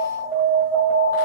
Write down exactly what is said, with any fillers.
(no speech)